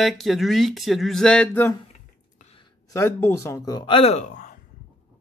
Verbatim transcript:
il y a du X, il y a du Z. Ça va être beau ça encore. Alors...